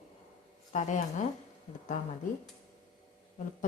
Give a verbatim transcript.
തടയങ്ങ് എടുത്താൽ മതി. എളുപ്പത്തിൽ